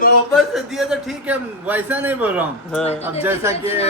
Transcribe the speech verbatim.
तो बस दिया तो ठीक है, वैसा नहीं बोल रहा हूँ। अब जैसा कि